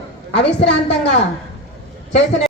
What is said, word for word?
అవిశ్రాంతంగా చేసిన